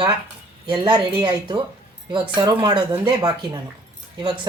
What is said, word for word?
ಎಲ್ಲ ರೆಡಿ ಆಯಿತು. ಇವಾಗ ಸರ್ವ್ ಮಾಡೋದೊಂದೇ ಬಾಕಿ. ನಾನು ಇವಾಗ